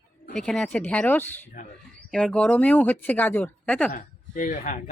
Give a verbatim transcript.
এখানে আছে ঢ্যাঁড়স, এবার গরমেও হচ্ছে গাজর, তাই তো? হ্যাঁ।